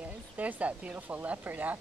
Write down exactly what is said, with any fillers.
There's that beautiful leopard.